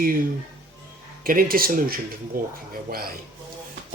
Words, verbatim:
you getting disillusioned and walking away.